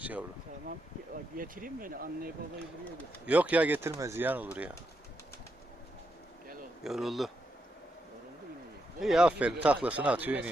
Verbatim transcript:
Yavrum. Tamam, getireyim beni, anneyi babayı buraya getireyim. Yok ya, getirme, ziyan olur ya. Gel oğlum. Yoruldu. Yoruldu yine iyi. İyi, aferin, taklasını atıyor yine.